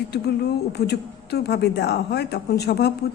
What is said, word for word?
দায়িত্বগুলো উপযুক্তভাবে দেওয়া হয় তখন সভাপতি